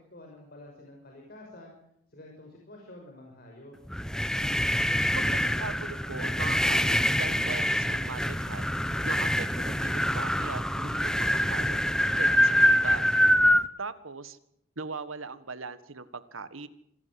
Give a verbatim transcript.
apektuhan ng balanse ng kalikasan sa ganitong sitwasyon ng mga hayop. Tapos, nawawala ang balanse ng pagkain.